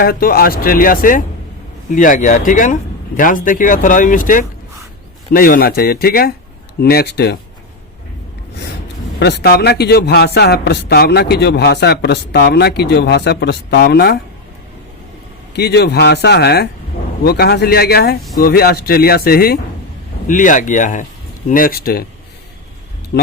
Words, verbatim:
है तो ऑस्ट्रेलिया से लिया गया, ठीक है ना। ध्यान से देखिएगा, थोड़ा भी मिस्टेक नहीं होना चाहिए, ठीक है। नेक्स्ट, प्रस्तावना की जो भाषा है, प्रस्तावना की जो भाषा है, प्रस्तावना की जो भाषा प्रस्तावना की जो भाषा है वो कहाँ से लिया गया है, तो भी ऑस्ट्रेलिया से ही लिया गया है। नेक्स्ट,